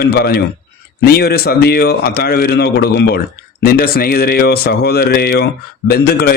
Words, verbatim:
അവൻ പറഞ്ഞു, നീ ഒരു സദ്യയോ അത്താഴ വിരുന്നോ കൊടുക്കുമ്പോൾ നിന്റെ സ്നേഹിതരെയോ സഹോദരരെയോ ബന്ധുക്കളെയോ